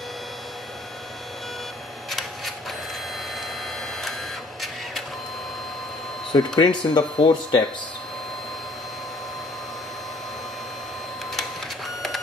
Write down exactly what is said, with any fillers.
So it prints in the four steps.